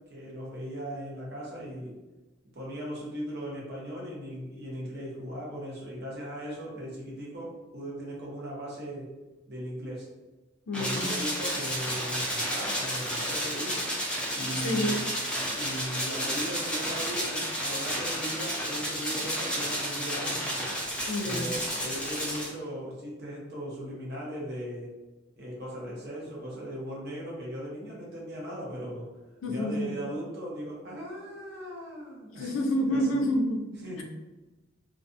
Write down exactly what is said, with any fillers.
que los veía en la casa y ponía los subtítulos en español y en, y en inglés, y jugaba con eso. Y gracias a eso, desde chiquitico, pude tener como una base del inglés. Mm. Estos subliminales de eh, cosas de sexo, cosas de humor negro, que yo de niño no entendía nada, pero ya de, de adulto digo, ¡ah!